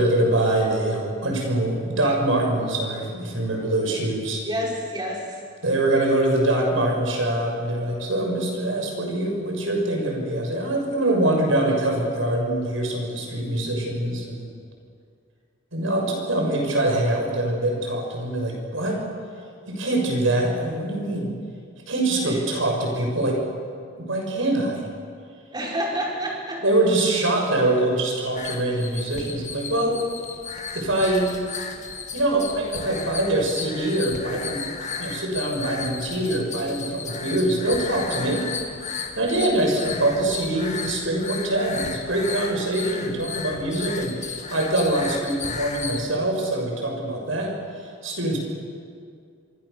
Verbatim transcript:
Gonna buy a bunch of Doc Martens, if you remember those shoes. Yes, yes. They were gonna go to the Doc Marten shop, and they're like, "So, Mister S, what do you? What's your thing gonna be?" I was like, "Oh, I think I'm gonna wander down to Covent Garden, hear some of the street musicians, and, and I'll, I'll maybe try to hang out with them a bit, and talk to them." They're like, "What? You can't do that." I'm like, "What do you mean? You can't just go talk to people. Like, why can't I?" They were just shocked that I would just talk to random musicians. I'm like, well, if I, you know, if I buy their C D or buy them, you know, sit down and buy them tea or buy them a couple of beers, they'll talk to me. And I did. I said, I bought the C D for the string quartet. It was a great conversation. We talked about music, and I've done a lot of string performing myself, so we talked about that. Students